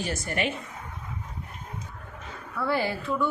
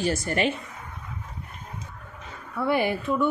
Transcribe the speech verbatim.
જશે, રાઈટ. હવે થોડું